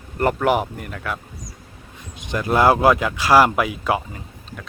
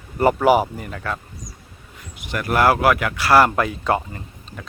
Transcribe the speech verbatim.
รอบๆนี่นะครับเสร็จแล้วก็จะข้ามไปอีกเกาะหนึ่งนะครับ